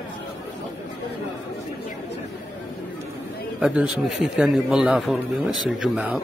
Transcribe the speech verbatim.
هذا نسمي في ثاني بالله فور بمس الجمعة